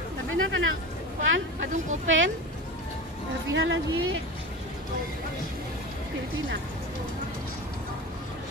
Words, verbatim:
Tapi na kanang kuan, kadung open. Gabi na lagi. Pilipina.